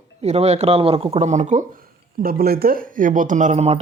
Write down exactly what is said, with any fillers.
ఇరవై ఎకరాల వరకు కూడా మనకు డబ్బులు అయితే ఇవ్వబోతున్నారన్నమాట.